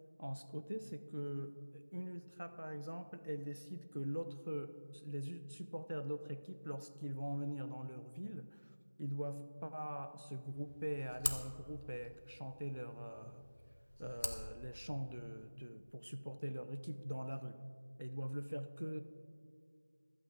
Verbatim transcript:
en ce côté, c'est qu'une ultra, par exemple, elle décide que l'autre, les supporters de l'autre équipe, lorsqu'ils vont venir dans leur ville, ils ne doivent pas se grouper, aller en groupe et chanter leur, euh, les chants de, de, pour supporter leur équipe dans la rue. Et ils doivent le faire que